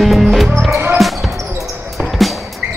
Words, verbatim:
(no speech)